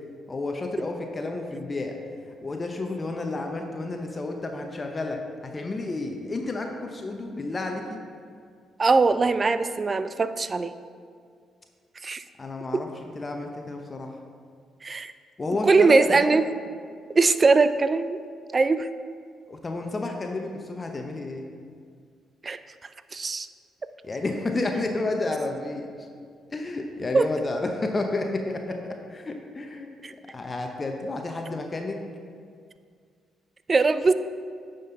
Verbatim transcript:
هو شاطر قوي في الكلام وفي البيع، وده شغلي وانا اللي عملت وانا اللي سويت. طب هنشغلك هتعملي ايه؟ انت معاك كورس اودو بالله عليكي؟ اه والله معايا بس ما ما اتفرجتش عليه. انا ما اعرفش انت ليه عملت كده بصراحه. وهو كل ما اشترى يسألني الكلام؟ اشترى الكلام. ايوه. طب وان صباح كلمك الصبح هتعملي ايه؟ يعني يعني ما تعرفيش، يعني ما تعرفي هتبعتي حد مكانك؟ يا رب